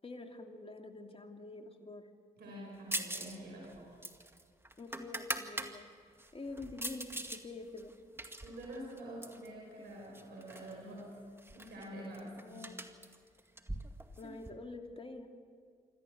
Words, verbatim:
خير الحمد لله. ندى انت عامله ايه الاخبار؟ تمام الحمد لله. ايه الاخبار؟ ممكن الحمد لله. ايه يا بنتي مالك مختفيه كده؟ درست هناك خلاص. انت عامله ايه بقى؟ انا عايزه اقول لك طيب